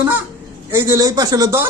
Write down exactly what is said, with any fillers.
না, এই যে এই পাশে হলো দশ,